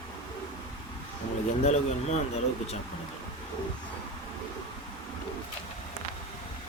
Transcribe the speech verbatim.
உங்களுக்கு எந்த அளவுக்கு வேணுமோ அந்த அளவுக்கு சாப் பண்ணிக்கலாம்.